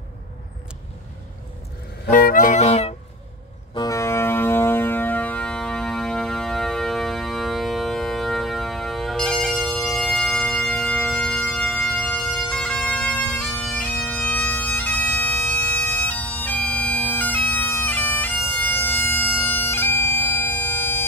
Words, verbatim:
(no speech)